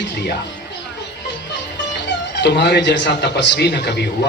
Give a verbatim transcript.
दिया। तुम्हारे जैसा तपस्वी न कभी हुआ।